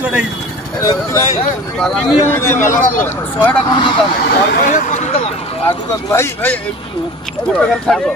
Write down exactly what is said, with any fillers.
भाई भाई